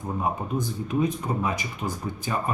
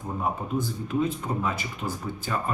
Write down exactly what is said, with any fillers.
Вона звітують про начебто збиття